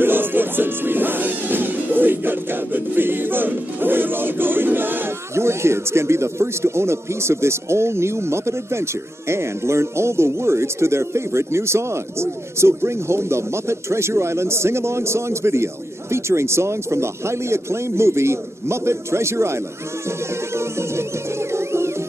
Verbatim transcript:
We lost what sense we had. We got cabin fever. We're all going mad. Your kids can be the first to own a piece of this all-new Muppet adventure and learn all the words to their favorite new songs. So bring home the Muppet Treasure Island Sing-Along Songs video, featuring songs from the highly acclaimed movie Muppet Treasure Island.